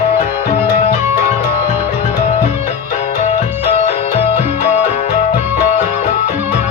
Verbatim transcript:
(no speech)